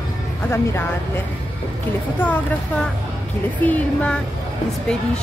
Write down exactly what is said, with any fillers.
ad ammirarle, chi le fotografa, chi le filma, gli spedisce